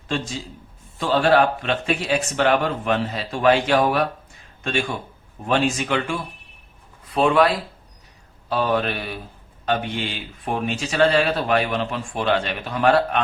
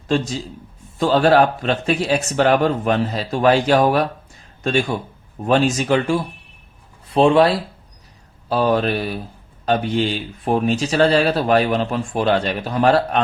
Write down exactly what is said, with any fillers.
तो तो अगर आप रखते कि x बराबर वन है तो y क्या होगा, तो देखो one is equal to four Y, और अब ये फोर नीचे चला जाएगा तो y वन अपॉन फोर आ जाएगा। तो हमारा